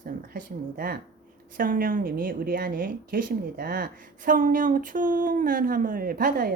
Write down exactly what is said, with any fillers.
말씀하십니다. 성령님이 우리 안에 계십니다. 성령 충만함을 받아야